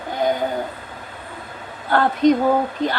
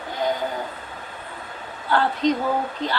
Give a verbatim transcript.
आप ही हो कि